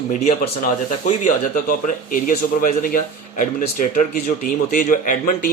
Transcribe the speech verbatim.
media person आ जाता है, कोई भी आ जाता है, तो अपने एरिया सुपरवाइजर या एडमिनिस्ट्रेटर की जो टीम होती है, जो एडमिन टीम